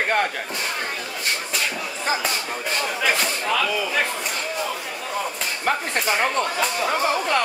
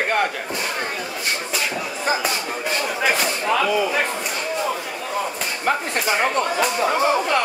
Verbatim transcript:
Ma questa è la roba?